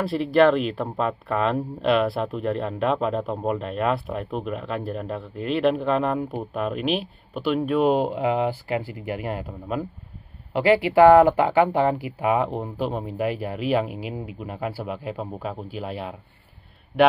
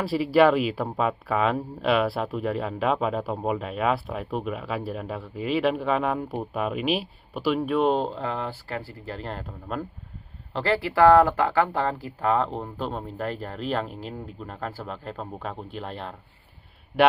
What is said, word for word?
sidik jari, tempatkan uh, satu jari Anda pada tombol daya. Setelah itu gerakkan jari Anda ke kiri dan ke kanan, putar. Ini petunjuk uh, scan sidik jarinya ya teman-teman. Oke, kita letakkan tangan kita untuk memindai jari yang ingin digunakan sebagai pembuka kunci layar. Dan